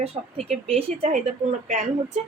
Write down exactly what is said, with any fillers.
সব থেকে বেশি চাহিদাপূর্ণ প্যান হচ্ছে